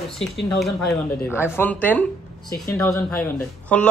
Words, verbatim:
sixteen thousand five hundred. iPhone ten sixteen thousand five hundred.